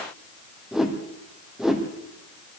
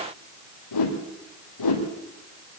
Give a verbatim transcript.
(no speech)